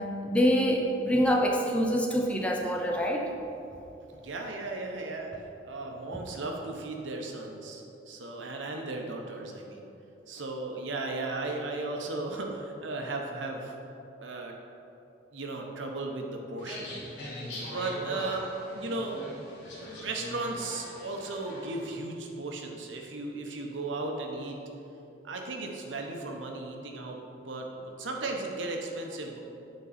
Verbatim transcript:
They bring up excuses to feed us more, right? Yeah, yeah, yeah, yeah. Uh, moms love to feed their sons, so and and their daughters. I mean, so yeah, yeah. I I also uh, have have uh, you know trouble with the portioning, but uh, you know restaurants also give huge portions. If you if you go out and eat, I think it's value for money eating out, but but sometimes it get expensive